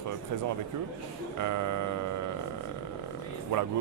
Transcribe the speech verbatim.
présent avec eux. Euh, voilà.